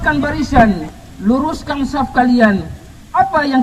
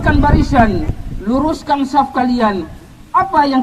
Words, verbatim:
Luruskan barisan, luruskan saf kalian. Apa yang